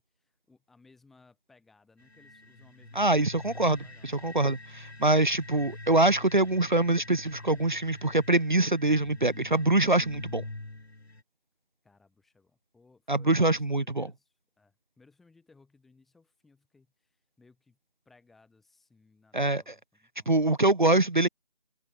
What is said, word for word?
a mesma pegada, nunca eles usam a mesma... Ah, isso eu concordo, isso eu concordo. Mas, tipo, eu acho que eu tenho alguns problemas específicos com alguns filmes porque a premissa deles não me pega. Tipo, A Bruxa eu acho muito bom. Cara, A Bruxa é bom. Pô, A Bruxa eu acho muito bom. É, primeiro filme de terror que do início ao fim eu fiquei meio que pregado, assim... Na... É, tipo, o que eu gosto dele